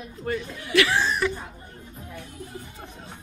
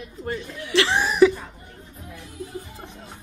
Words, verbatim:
Wait.